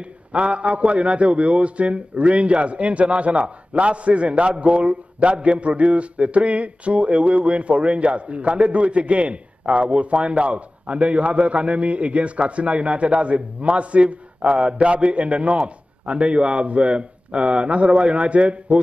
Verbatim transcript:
uh, Akwa United will be hosting Rangers International. Last season, that goal, that game produced a three two away win for Rangers. Mm. Can they do it again? Uh, we'll find out. And then you have El Kanemi against Katsina United. That's a massive uh, derby in the north. And then you have uh, uh, Nasarawa United